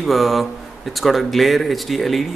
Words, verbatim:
uh, it's got a glare H D L E D.